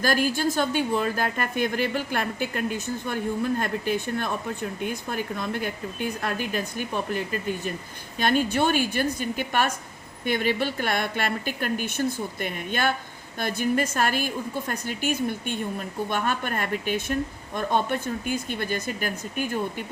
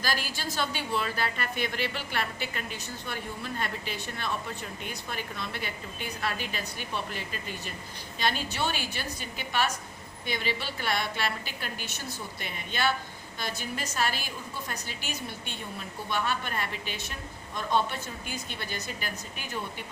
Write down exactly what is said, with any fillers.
The regions of the world that have favorable climatic conditions for human habitation and opportunities for economic activities are the densely populated region. यानी जो regions जिनके पास favorable climatic conditions होते हैं या जिनमें सारी उनको facilities मिलती ह्यूमन को, वहाँ पर habitation और opportunities की वजह से density जो होती